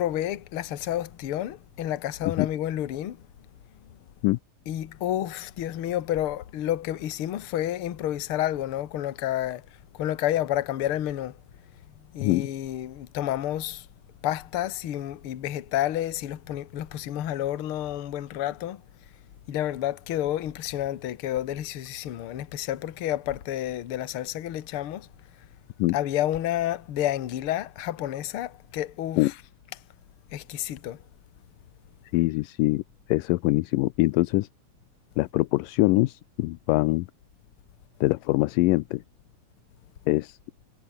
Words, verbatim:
Probé la salsa de ostión en la casa de un Ujú, amigo en Lurín ujú. y uff, Dios mío, pero lo que hicimos fue improvisar algo, ¿no? Con lo que, con lo que había para cambiar el menú. Ujú. Y tomamos pastas y, y vegetales y los, puni- los pusimos al horno un buen rato. Y la verdad quedó impresionante, quedó deliciosísimo. En especial porque aparte de, de la salsa que le echamos, Ujú. había una de anguila japonesa que uff, Uh, exquisito. Sí, sí, sí, eso es buenísimo. Y entonces las proporciones van de la forma siguiente. Es